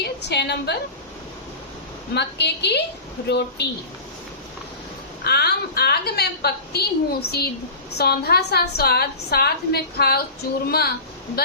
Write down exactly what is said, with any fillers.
छह नंबर मक्के की रोटी। आम आग में पकती हूँ सीध, सौंधा सा स्वाद, साथ में खाओ चूरमा।